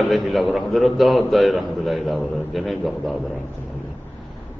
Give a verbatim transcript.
Aleyhi ve rahmetullahi ve rahmetullahi ve rahmetullahi ve rahmetullahi ve rahmetullahi.